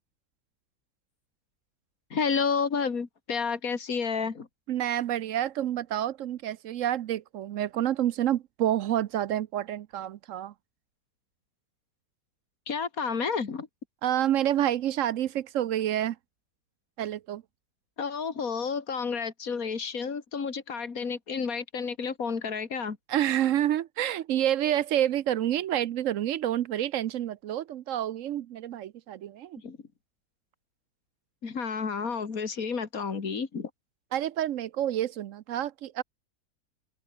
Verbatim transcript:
Hello Bhavya, कैसी है? मैं बढ़िया। तुम बताओ, तुम कैसे हो यार? देखो, मेरे को ना तुमसे ना बहुत ज्यादा इम्पोर्टेंट काम था। क्या काम है? अ, मेरे भाई की शादी फिक्स हो गई है पहले तो। ओहो, कॉन्ग्रेचुलेशंस। तो मुझे कार्ड देने इनवाइट करने के लिए फोन करा है क्या? ये भी, वैसे ये भी करूंगी, इनवाइट भी करूंगी। डोंट वरी, टेंशन मत लो, तुम तो आओगी मेरे भाई की शादी में। हाँ हाँ, ऑब्वियसली मैं तो आऊंगी। अरे पर मेरे को ये सुनना था कि अब